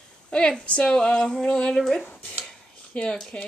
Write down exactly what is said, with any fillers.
Okay, so uh, we're gonna let it rip. Yeah, okay.